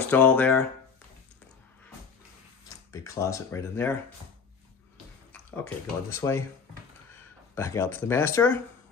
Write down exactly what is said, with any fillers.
stall there. Big closet right in there. Okay, going this way. Back out to the master.